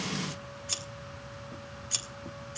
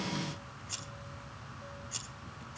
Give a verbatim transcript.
(no speech)